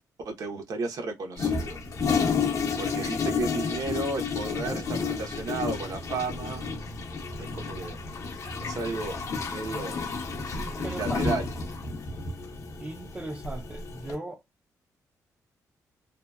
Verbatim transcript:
¿O te gustaría ser reconocido? Porque dice que el dinero, el poder está muy relacionado con la fama. Es como que es algo medio bilateral. Interesante. Yo